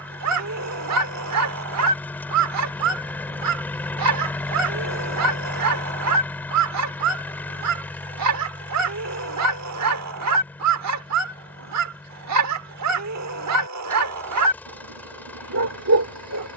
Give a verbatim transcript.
(no speech)